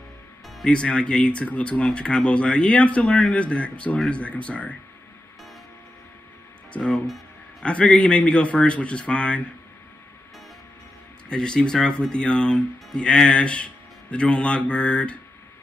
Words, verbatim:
They saying like, yeah, you took a little too long with your combos. Like, yeah, I'm still learning this deck. I'm still learning this deck. I'm sorry. So, I figured he'd make me go first, which is fine. As you see, we start off with the um the Ash, the Drone Lockbird,